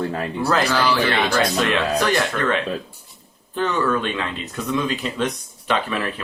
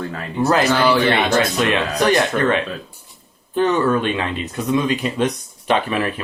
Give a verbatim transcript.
nineties. Right. Oh, yeah. Right. So, yeah. So, yeah, you're right. But through early nineties, because the movie came, this documentary came